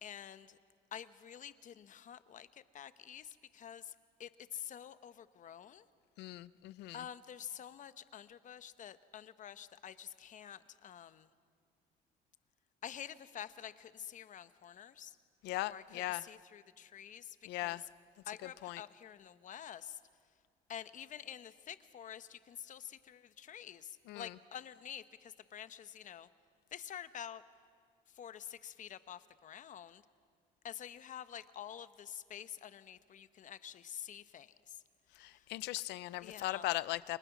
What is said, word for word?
And I really did not like it back east because it, it's so overgrown. Mm, mm-hmm. um, there's so much underbrush that underbrush that I just can't. Um, I hated the fact that I couldn't see around corners. Yeah, or I couldn't yeah. see through the trees because yeah, that's a I grew good up, point. up here in the West. And even in the thick forest, you can still see through the trees, mm. like underneath, because the branches, you know, they start about four to six feet up off the ground. And so you have like all of this space underneath where you can actually see things. Interesting. I never yeah. thought about it like that